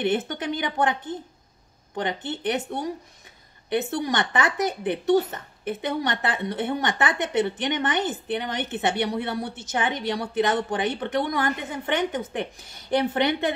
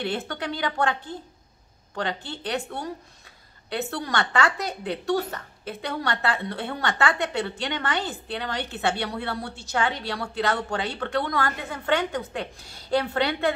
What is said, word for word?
Mire, esto que mira por aquí, por aquí es un, es un matate de tusa. Este es un, matate, es un matate, pero tiene maíz, tiene maíz. Quizás habíamos ido a motichar y habíamos tirado por ahí, porque uno antes enfrente, usted, enfrente de